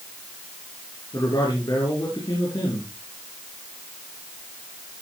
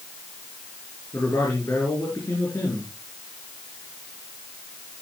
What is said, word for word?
But regarding Beryl, what became of him?